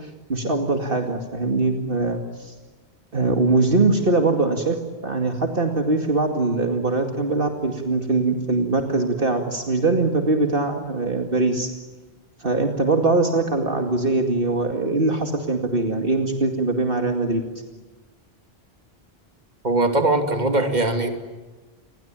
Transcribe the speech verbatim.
مش أفضل حاجة فاهمني. آه، آه، ومش دي المشكلة برضه أنا شايف يعني حتى امبابي في بعض المباريات كان بيلعب في الف- في الم- في المركز بتاعه، بس مش ده الامبابي بتاع آه، باريس. فأنت برضه عاوز أسألك على على الجزئية دي، هو إيه اللي حصل في امبابي؟ يعني إيه مشكلة امبابي مع ريال مدريد؟ هو طبعا كان واضح يعني